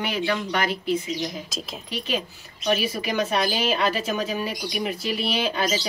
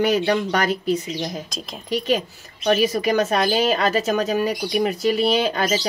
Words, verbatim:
में एकदम बारीक पीस लिया है। ठीक है ठीक है। और ये सूखे मसाले, आधा चम्मच हमने कुटी मिर्ची लिए हैं, आधा